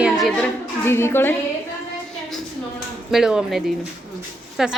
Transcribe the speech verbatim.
ਹਾਂਜੀ ਇੱਧਰ ਦੀਦੀ ਕੋਲੇ ਮਿਲੋ ਆਪਣੇ ਦੀਦੀ ਨੂੰ।